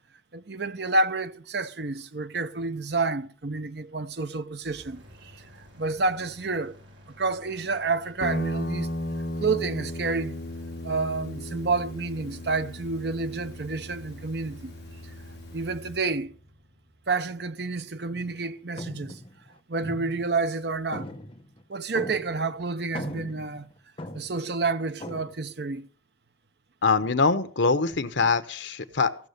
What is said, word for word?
And even the elaborate accessories were carefully designed to communicate one's social position. But it's not just Europe. Across Asia, Africa, and Middle East, clothing has carried um, symbolic meanings tied to religion, tradition, and community. Even today, fashion continues to communicate messages, whether we realize it or not. What's your take on how clothing has been uh, a social language throughout history? Um, you know, clothing fact,